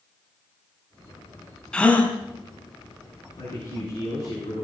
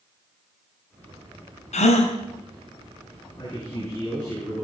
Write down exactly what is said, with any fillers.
Like a huge eel shape.